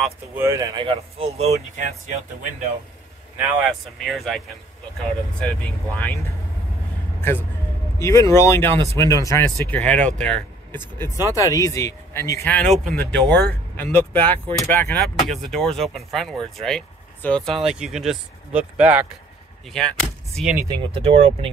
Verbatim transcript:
off the wood, and I got a full load and you can't see out the window. Now I have some mirrors I can look out of instead of being blind. Because even rolling down this window and trying to stick your head out there, it's it's not that easy, and you can't open the door and look back where you're backing up because the door's open frontwards, right? So it's not like you can just look back. You can't see anything with the door opening